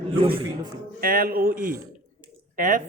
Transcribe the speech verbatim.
Luffy, L O E F